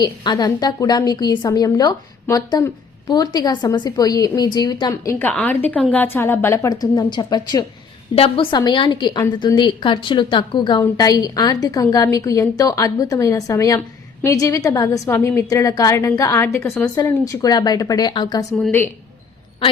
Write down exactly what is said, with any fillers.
అదంతా కూడా మీకు ఈ సమయంలో మొత్తం పూర్తిగా సమసిపోయి మీ జీవితం ఇంకా ఆర్థికంగా చాలా బలపడుతుందని చెప్పచ్చు. డబ్బు సమయానికి అందుతుంది, ఖర్చులు తక్కువగా ఉంటాయి. ఆర్థికంగా మీకు ఎంతో అద్భుతమైన సమయం. మీ జీవిత భాగస్వామి మిత్రుల కారణంగా ఆర్థిక సమస్యల నుంచి కూడా బయటపడే అవకాశం ఉంది.